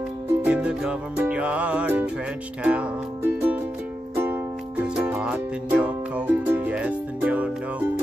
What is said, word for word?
in the government yard in Trench Town. Cause you're hot, then you're cold, yes, then you're no,